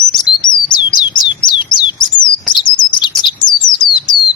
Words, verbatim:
(no speech)